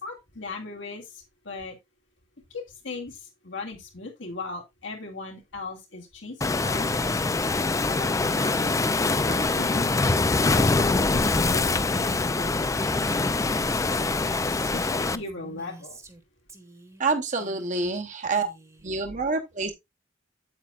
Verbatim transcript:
not glamorous, but it keeps things running smoothly while everyone else is chasing deadlines. Hero level. Master D Absolutely. And D. humor plays